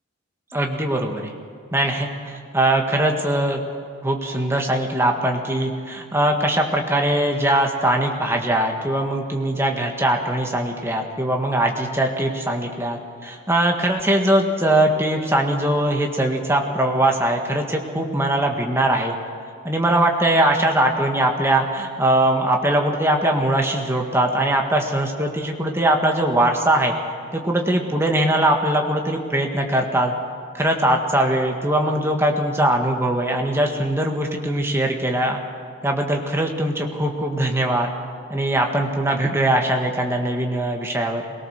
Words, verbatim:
अगदी बरोबर आहे. नाही, नाही. अ, खरंच अ, खूप सुंदर सांगितलं आपण, की अ, कशाप्रकारे ज्या स्थानिक भाज्या किंवा मग तुम्ही ज्या घरच्या आठवणी सांगितल्यात किंवा मग आजीच्या टिप्स सांगितल्यात. अ, खरंच हे जो च टिप्स आणि जो हे चवीचा प्रवास आहे, खरंच हे खूप मनाला भिडणार आहे. आणि मला वाटतंय अशाच आठवणी आपल्या अ, आपल्याला कुठेतरी आपल्या मुळाशी जोडतात आणि आपल्या संस्कृतीशी कुठेतरी आपला जो वारसा आहे, ते कुठेतरी पुढे नेण्याला आपल्याला कुठेतरी प्रयत्न करतात. खरंच आजचा वेळ किंवा मग जो काही तुमचा अनुभव आहे आणि ज्या सुंदर गोष्टी तुम्ही शेअर केल्या, त्याबद्दल खरंच तुमचे खूप खूप धन्यवाद आणि आपण पुन्हा भेटूया अशाच एखाद्या नवीन अ, विषयावर.